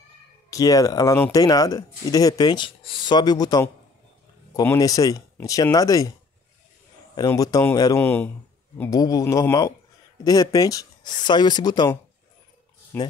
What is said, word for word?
que ela não tem nada e de repente sobe o botão, como nesse aí, não tinha nada aí, era um botão, era um, um bulbo normal e de repente saiu esse botão, né?